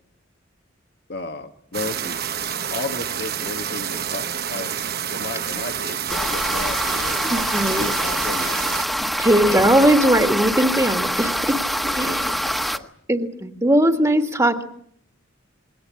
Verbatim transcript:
uh, learn from all the mistakes and everything you can like, in my, in my case. Mm-hmm. He's always right. You think they are. It's fine. Well, it was nice talking.